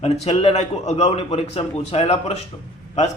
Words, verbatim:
અને છેલ્લે નાખ્યું અગાઉની પરીક્ષામાં પૂછાયેલા પ્રશ્નો. ખાસ